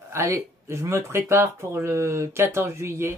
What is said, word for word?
Allez, je me prépare pour le quatorze juillet.